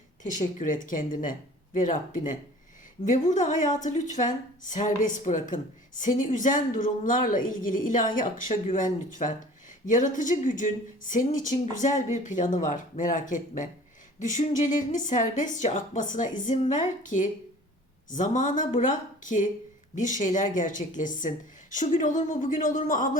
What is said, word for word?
Teşekkür et kendine ve Rabbine. Ve burada hayatı lütfen serbest bırakın. Seni üzen durumlarla ilgili ilahi akışa güven lütfen. Yaratıcı gücün senin için güzel bir planı var, merak etme. Düşüncelerini serbestçe akmasına izin ver ki, zamana bırak ki bir şeyler gerçekleşsin. Şu gün olur mu, bugün olur mu abla?